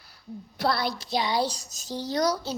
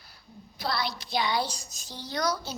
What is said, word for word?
Bye guys, see you in